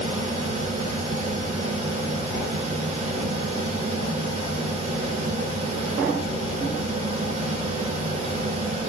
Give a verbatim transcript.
(no speech)